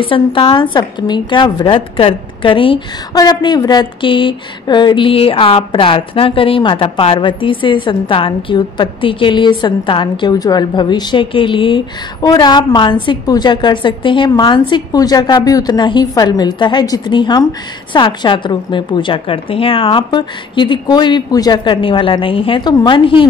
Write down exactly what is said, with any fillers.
संतान सप्तमी का व्रत कर करें और अपने व्रत के लिए आप प्रार्थना करें माता पार्वती से संतान की उत्पत्ति के लिए, संतान के उज्जवल भविष्य के लिए। और आप मानसिक पूजा कर सकते हैं। मानसिक पूजा का भी उतना ही फल मिलता है जितनी हम साक्षात रूप में पूजा करते हैं। आप यदि कोई भी पूजा करने वाला नहीं है तो मन ही